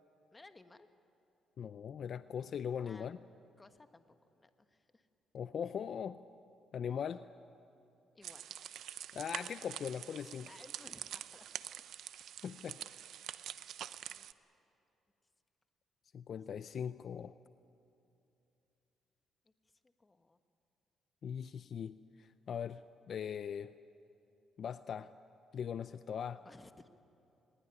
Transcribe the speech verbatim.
¿No era animal? No, era cosa y luego Ah, animal. cosa tampoco, nada. Ojo, animal. Iguana. Ah, qué copiola, ponle cinco. Ay, pues Cincuenta y cinco. veinticinco. Ijiji. A ver, eh, basta. Digo, no es cierto. Ah, Basta.